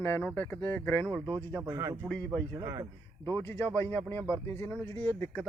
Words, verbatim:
ਨੈਨੋਟੈਕ ਤੇ ਗ੍ਰੈਨੂਅਲ ਦੋ ਚੀਜ਼ਾਂ ਪਾਈਆਂ, ਪੁੜੀ ਜੀ ਪਾਈ ਸੀ ਨਾ, ਦੋ ਚੀਜ਼ਾਂ ਬਾਈ ਨੇ ਆਪਣੀਆਂ ਵਰਤੀਆਂ ਸੀ। ਇਹਨਾਂ ਨੂੰ ਜਿਹੜੀ ਇਹ ਦਿੱਕਤ